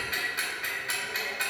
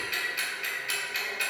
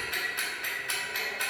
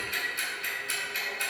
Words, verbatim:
(no speech)